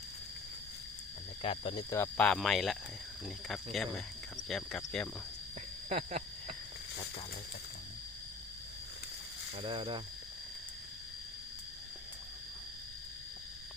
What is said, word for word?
บรรยากาศตอนนี้ตัวป่าใหม่ละนี่ครับแก้มไหมครับแก้มกับแก้มเอาจัดการเลยจัดการเอาได้เอาได้